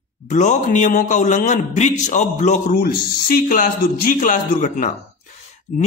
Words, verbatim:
Block नियमों का उल्लंघन, breach of block rules. C class ji class दुर्घटना,